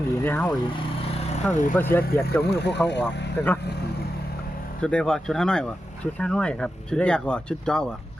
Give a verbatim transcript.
ดีในเฮาอีกเฮาอีกบ่เสียเกียรติเจ้ามือพวกเขาออกแต่ก็ชุดใดพอชุดห้าน้อยบ่ชุดห้าน้อยครับชุดยากบ่ชุดจ้อบ่